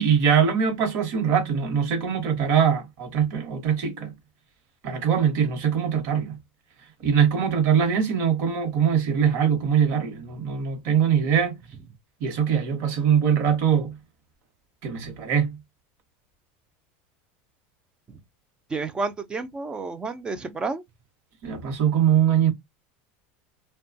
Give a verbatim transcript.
Y ya lo mío pasó hace un rato, no, no sé cómo tratar a, a otras, pe- a otras chicas. ¿Para qué voy a mentir? No sé cómo tratarlas. Y no es cómo tratarlas bien, sino cómo, cómo decirles algo, cómo llegarles. No, no, no tengo ni idea. Y eso que ya yo pasé un buen rato que me separé. ¿Tienes cuánto tiempo, Juan, de separado? Ya pasó como un año.